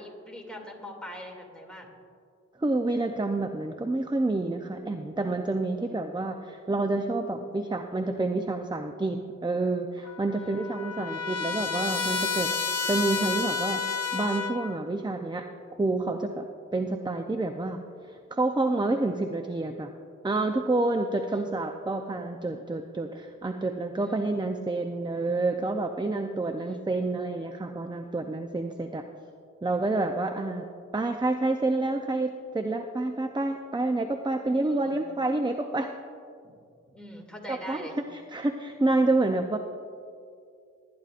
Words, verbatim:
มีพฤติกรรมนั้นมปลายอะไรแบบไหนบ้างคือวีรกรรมแบบนั้นก็ไม่ค่อยมีนะคะแอมแต่มันจะมีที่แบบว่าเราจะชอบแบบวิชามันจะเป็นวิชาภาษาอังกฤษเออมันจะเป็นวิชาภาษาอังกฤษแล้วแบบว่ามันจะแบบจะมีทั้งแบบว่าบางช่วงอ่ะวิชาเนี้ยครูเขาจะแบบเป็นสไตล์ที่แบบว่าเข้าห้องมาไม่ถึงสิบนาทีอะค่ะอ้าวทุกคนจดคำศัพท์ก็พาจดจดจดอ่ะจดแล้วก็ไปให้นางเซ็นเออก็แบบให้นางตรวจนางเซ็นอะไรอย่างเงี้ยค่ะพอนางตรวจนางเซ็นเสร็จอะ เราก็จะแบบว่าอ่าไปใครใครเซ็นแล้วใครเสร็จแล้วไปไปไปไปไหนก็ไปไปเลี้ยงวัวเลี้ยงควายที่ไหนก็ไปอืมเข้าใจกลับบ้าน ได้เลย นางจะเหมือนแบบว่า